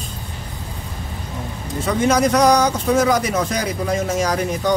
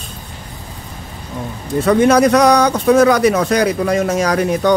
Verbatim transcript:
Oh, sabihin natin sa customer natin, oh sir, ito na yung nangyari nito.